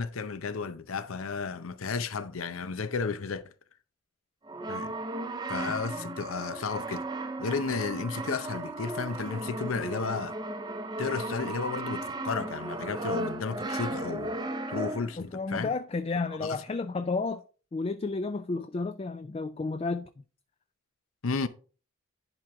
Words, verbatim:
انك تعمل جدول بتاع، فهي ما فيهاش هبد يعني، انا مذاكرها مش مذاكر. فاهم؟ فبس بتبقى صعبه في كده. غير ان الام سي كيو اسهل بكتير، فاهم؟ انت الام سي كيو الاجابه تقرا السؤال، الاجابه برضه بتفكرك يعني، الاجابه بتبقى قدامك تشوز او ترو فولس، انت بتبقى فاهم. متأكد يعني لو خلاص. هتحل بخطوات ولقيت الإجابة في الاختيارات يعني، كان كان متأكد. امم